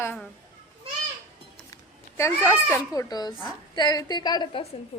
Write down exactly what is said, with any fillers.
त्यांचा असतात फोटोज, ते काढत असेल.